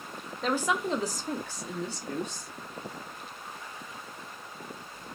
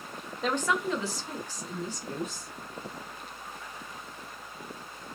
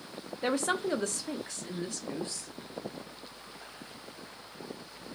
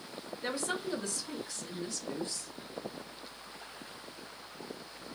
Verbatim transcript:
There was something of the Sphinx in this goose.